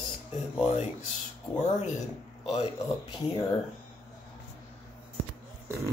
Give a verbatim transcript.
If I squirt it like up here,